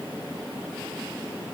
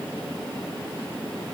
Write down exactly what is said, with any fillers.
(no speech)